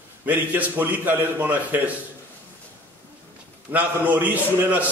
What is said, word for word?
μερικές πολύ καλές μοναχές να γνωρίσουν ένα